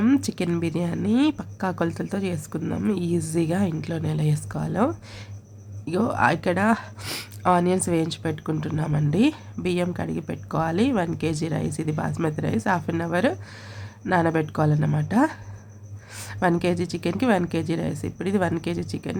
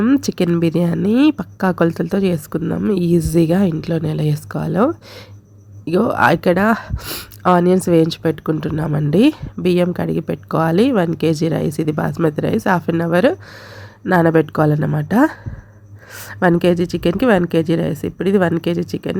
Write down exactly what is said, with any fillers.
Chicken biryani పక్కా కొలతలతో చేసుకుందాం, ఈజీగా ఇంట్లోనే ఎలా చేసుకోవాలో. ఇగో ఇక్కడ ఆనియన్స్ వేయించి పెట్టుకుంటున్నామండి. బియ్యం కడిగి పెట్టుకోవాలి. వన్ కేజీ రైస్, ఇది basmati rice, half an hour నానబెట్టుకోవాలన్నమాట. One KG చికెన్కి వన్ కేజీ రైస్. ఇప్పుడు ఇది వన్ కేజీ చికెన్